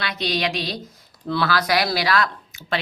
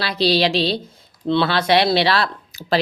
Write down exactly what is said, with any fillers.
कि यदि महाशय मेरा